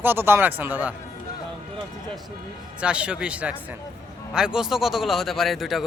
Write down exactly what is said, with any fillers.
কত দাম রাখছেন দাদা? চারশো বিশ রাখছেন। ভাই গোস্ত কতগুলো হতে পারে দুইটা?